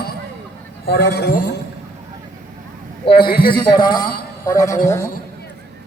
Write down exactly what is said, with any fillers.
হরভ, Abhijit Bora হরভ,